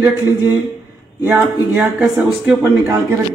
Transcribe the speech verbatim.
रख लीजिए, या आपकी घिया कस है उसके ऊपर निकाल के रख